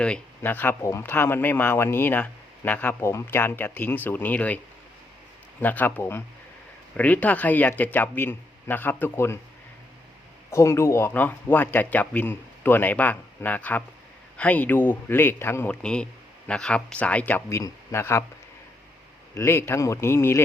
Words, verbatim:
เลยนะครับผมถ้ามันไม่มาวันนี้นะนะครับผมอาจารย์จะทิ้งสูตรนี้เลยนะครับผมหรือถ้าใครอยากจะจับวินนะครับทุกคนคงดูออกเนาะว่าจะจับวินตัวไหนบ้างนะครับให้ดูเลขทั้งหมดนี้นะครับสายจับวินนะครับเลขทั้งหมดนี้มีเลข